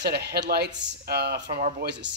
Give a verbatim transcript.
set of headlights uh, from our boys at